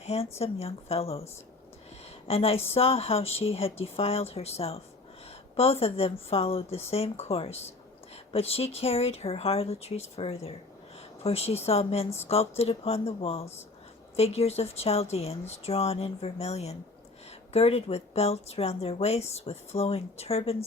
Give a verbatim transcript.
handsome young fellows. And I saw how she had defiled herself. Both of them followed the same course, but she carried her harlotries further, for she saw men sculpted upon the walls, figures of Chaldeans drawn in vermilion, girded with belts round their waists, with flowing turbans